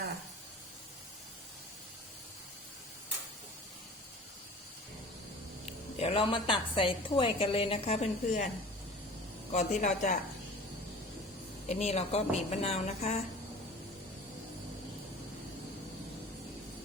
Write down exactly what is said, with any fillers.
เดี๋ยวเรามาตักใส่ถ้วยกันเลยนะคะเพื่อนๆก่อนที่เราจะไอ้นี่เราก็บีบมะนาวนะคะ